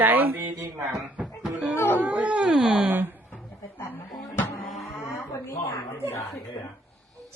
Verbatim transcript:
ใจดีจริงมั้งอืมไปตัดมาคนนี้หนา